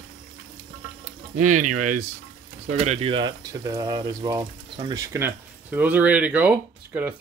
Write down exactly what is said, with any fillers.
Anyways, still gotta do that to that as well. So I'm just gonna, so those are ready to go. Just gotta